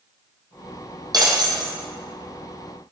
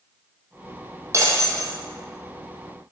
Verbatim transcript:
(no speech)